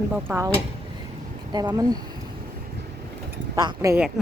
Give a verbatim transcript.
เบาๆแต่ว่ามันตากแดด